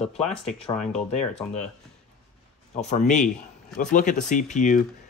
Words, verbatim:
the plastic triangle there. It's on the, oh, for me, let's look at the C P U